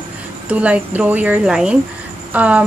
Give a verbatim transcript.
to like draw your line. Um,